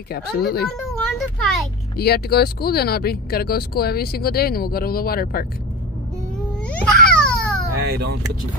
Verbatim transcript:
Absolutely. On the water park. You have to go to school then, Aubrey. Gotta go to school every single day and then we'll go to the water park. No! Hey, don't put your feet